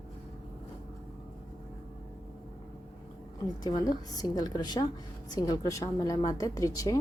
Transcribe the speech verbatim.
ಈ ರೀತಿ ಒಂದು ಸಿಂಗಲ್ ಕ್ರೋಶಾ ಸಿಂಗಲ್ ಕ್ರೋಶಾ ಆಮೇಲೆ ಮತ್ತೆ ತ್ರಿಚೆ